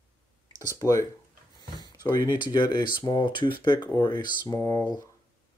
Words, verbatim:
display. So you need to get a small toothpick or a small